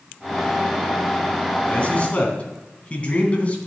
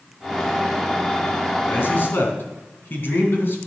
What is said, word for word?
As he slept he dreamed of his